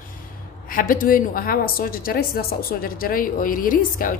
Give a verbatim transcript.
حبت وين وأها وصوج جري سدا صو صوج جري أو يريريس كأو